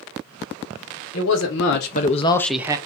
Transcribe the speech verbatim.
It wasn't much, but it was all she had.